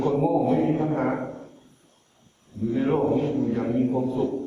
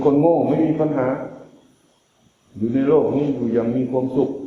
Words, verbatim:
คนโง่ไม่มีปัญหาอยู่ในโลกนี้อยู่อย่างมีความสุข